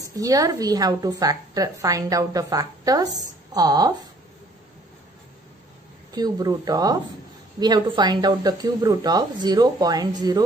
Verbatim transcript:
Here we have to factor, find out the factors of cube root of, we have to find out the cube root of zero point zero